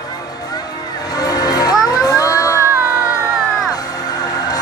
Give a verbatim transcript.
(no speech)